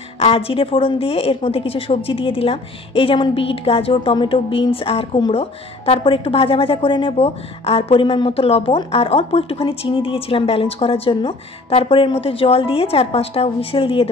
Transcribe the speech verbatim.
আর জিরে ফোড়ন দিয়ে এর মধ্যে কিছু সবজি দিয়ে দিলাম, এই যেমন বিট, গাজর, টমেটো, বিনস আর কুমড়ো। তারপর একটু ভাজা ভাজা করে নেব, আর পরিমাণ মতো লবণ আর অল্প একটুখানি চিনি দিয়েছিলাম ব্যালেন্স করার জন্য। তারপর এর মধ্যে জল দিয়ে চার পাঁচটা হুইসেল দিয়ে